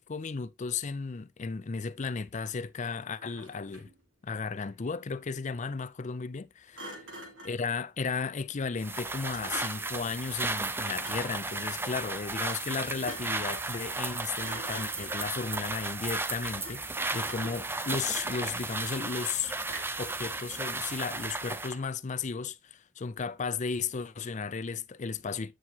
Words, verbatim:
minutos en, en, en ese planeta cerca al, al, a Gargantúa, creo que se llamaba, no me acuerdo muy bien. Era, era equivalente como a cinco años en, en la Tierra. Entonces, claro, eh, digamos que la relatividad de Einstein también la formulan ahí indirectamente, de cómo los, los digamos, el- los objetos, o si la- los cuerpos más masivos son capaces de distorsionar el, est- el espacio